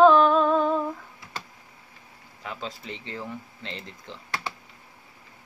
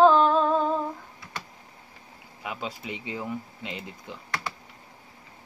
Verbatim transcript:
Tapos play ko yung na-edit ko.